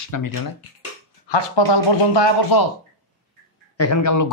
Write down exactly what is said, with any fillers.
না মিটে না হাসপাতাল পর্যন্ত আয়া পড়ছস এখানকার লোক